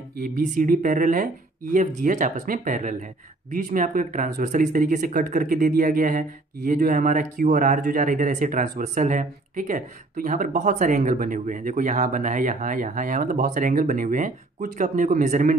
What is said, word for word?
A B C D parallel है, E F G H आपस में पैरेलल है, बीच में आपको एक ट्रांसवर्सल इस तरीके से कट करके दे दिया गया है। ये जो है हमारा क्यू और आर जो जा रहा है इधर ऐसे ट्रांसवर्सल है, ठीक है। तो यहाँ पर बहुत सारे एंगल बने हुए हैं, देखो यहाँ बना है, यहाँ यहाँ यहाँ मतलब बहुत सारे एंगल बने हुए हैं। कुछ का अपने को मेजरमेंट